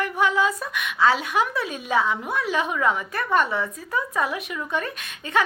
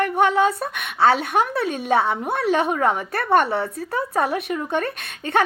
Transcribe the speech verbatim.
ভালো আছো? আলহামদুলিল্লাহ আমিও আল্লাহর রহমতে ভালো আছি। তো চলো শুরু করি। এখানে